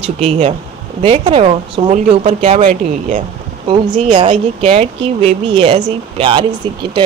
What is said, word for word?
चुकी है। देख रहे हो सुमुल के ऊपर क्या बैठी हुई है। जी हाँ, ये कैट की बेबी है, ऐसी प्यारी सी किटन।